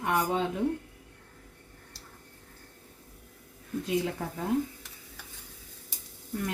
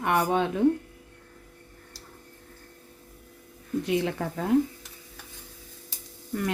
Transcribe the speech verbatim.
ఆవాలు, జీలకర్ర,